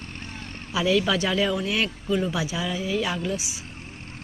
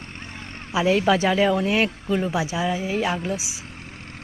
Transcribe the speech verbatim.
আর এই বাজারে অনেকগুলো বাজার, এই আগলস